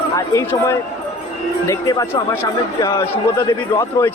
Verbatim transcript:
আর এই সময় দেখতে পাচ্ছ আমার সামনে সুভদ্রা দেবীর রথ রয়েছে।